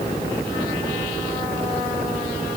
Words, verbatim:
(no speech)